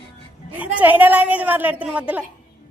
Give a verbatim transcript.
China language మాట్లాడుతున్న మధ్యలో